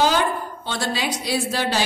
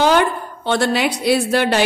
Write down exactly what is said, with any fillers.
Third or the next is the